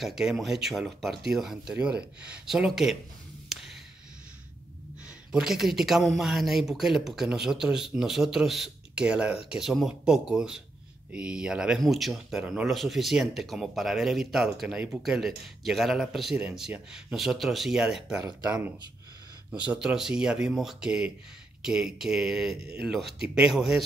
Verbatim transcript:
que hemos hecho a los partidos anteriores. Solo que, ¿por qué criticamos más a Nayib Bukele? Porque nosotros, nosotros que, a la, que somos pocos y a la vez muchos, pero no lo suficiente como para haber evitado que Nayib Bukele llegara a la presidencia, nosotros sí ya despertamos. Nosotros sí ya vimos que, que, que los tipejos esos